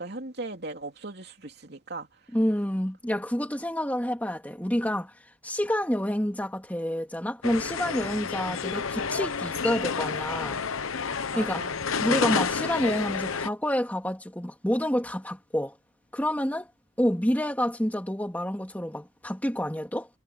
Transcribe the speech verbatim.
그러니까 현재 내가 없어질 수도 있으니까. 음, 야, 그것도 생각을 해봐야 돼. 우리가 시간 여행자가 되잖아? 그럼 시간 여행자들의 규칙이 있어야 될 거 아니야. 그러니까 우리가 막 시간 여행하면서 과거에 가가지고 막 모든 걸 다 바꿔. 그러면은, 어, 미래가 진짜 너가 말한 것처럼 막 바뀔 거 아니야, 또?